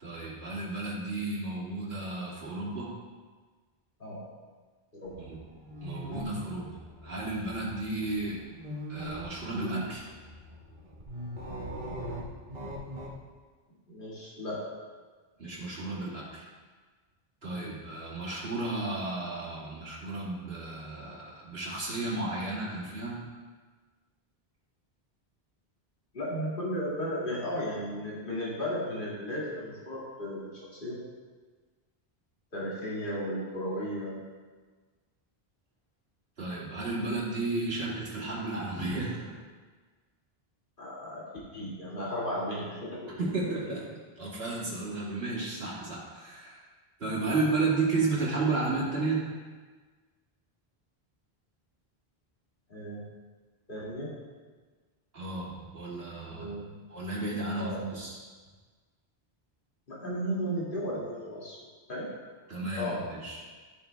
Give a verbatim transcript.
طيب هل البلد دي موجودة في أوروبا؟ اه، اوروبا. مو- موجودة في أوروبا. هل البلد دي آه، مشهورة بالأكل؟ مش، لا. مش مشهورة بالأكل. طيب آه، مشهورة مشهورة ب... بشخصية معينة كان فيها؟ لا، من كل بلد يعني، اه يعني من من البلد من البلاد اللي مشهوره ب- بالشخصيه التاريخيه والكرويه. طيب هل البلد دي شاركت في الحرب العالمية؟ آه، اكيد يعني، ده حرب عالميه. اه فعلا سؤال غبي، ماشي صح صح. طيب هل البلد دي كسبت الحرب العالمية التانية؟ آه، ثانيه. اه ولا اه. ولا هي بعيدة عنها آه، خالص؟ ما- يعني هي من الدول يعني، بس فاهم. تمام اه. ماشي.